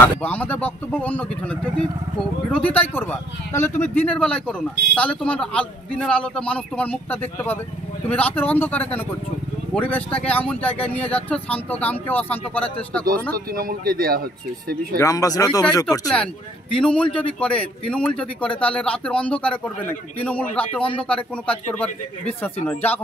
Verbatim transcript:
আমাদের বক্তব্য অন্য কিছু না, যদি বিরোধিতাই করবা তাহলে তুমি দিনের বেলায় করো না, তাহলে তোমার দিনের আলোতে মানুষ তোমার মুখটা দেখতে পাবে। তুমি রাতের অন্ধকারে কেন করছো? পরিবেশটাকে এমন জায়গায় নিয়ে যাচ্ছ, শান্ত গ্রামকে অশান্ত করার চেষ্টা করো না। তৃণমূলকে দেওয়া হচ্ছে সে বিষয়ে গ্রামবাসীরা তো অভিযোগ করছে। তৃণমূল যদি করে তৃণমূল যদি করে তাহলে রাতের অন্ধকারে করবে নাকি? তৃণমূল রাতের অন্ধকারে কোনো কাজ করবার বিশ্বাসী নয়। যা